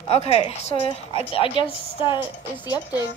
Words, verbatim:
Okay, so I, I guess that is the update.